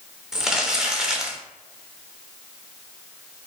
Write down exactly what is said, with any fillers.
(no speech)